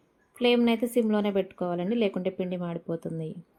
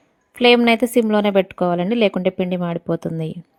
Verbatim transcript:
ఫ్లేమ్ని అయితే సిమ్లోనే పెట్టుకోవాలండి, లేకుంటే పిండి మాడిపోతుంది.